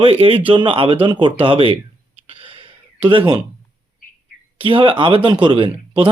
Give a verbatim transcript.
তবে এই জন্য আবেদন করতে হবে। তো দেখুন কিভাবে আবেদন করবেন। প্রধান